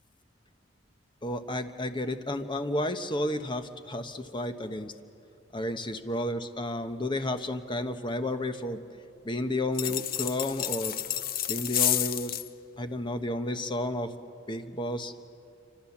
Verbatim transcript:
Oh, I, I get it. And, and why Solid has to, has to fight against against his brothers? Um, do they have some kind of rivalry for being the only clone or being the only, I don't know, the only son of Big Boss?